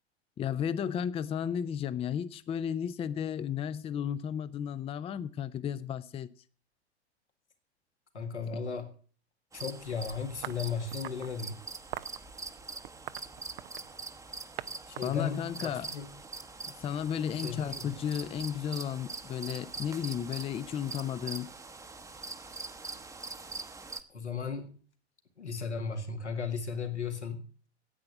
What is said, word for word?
Ya Vedo kanka sana ne diyeceğim ya? Hiç böyle lisede, üniversitede unutamadığın anılar var mı kanka? Biraz bahset. Kanka valla çok ya. Hangisinden başlayayım bilemedim. Valla Şeyden kanka başlayayım. sana böyle en Şeyden çarpıcı, en güzel olan böyle ne bileyim böyle hiç unutamadığın. o zaman liseden başlayayım. Kanka lisede biliyorsun